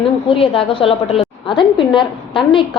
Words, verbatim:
இன்னும் கூறியதாக சொல்லப்பட்டுள்ளது. அதன் பின்னர் தன்னை